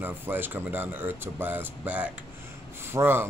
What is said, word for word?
of flesh coming down to earth to buy us back from